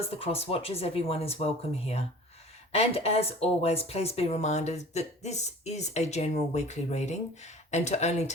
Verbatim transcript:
As the Cross Watchers, everyone is welcome here. And as always, please be reminded that this is a general weekly reading and to only